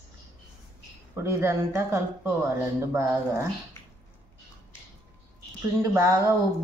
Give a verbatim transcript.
ఇప్పుడు ఇదంతా కలుపుకోవాలండి బాగా. పిండి బాగా ఉబ్బి